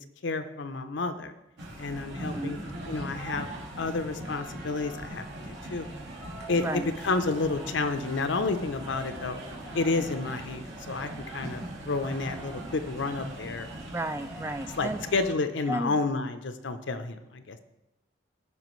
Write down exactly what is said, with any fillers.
care for my mother, and I'm helping you know, I have other responsibilities I have to do too. It it Right. becomes a little challenging. Now, the only thing about it though, it is in my hands, so I can kinda throw in that little quick run up there. Right, right, It's like and schedule it in my and own mind, just don't tell him, I guess.